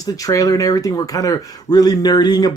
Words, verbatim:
the trailer and everything, we're kind of really nerding